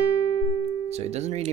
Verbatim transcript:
So it doesn't really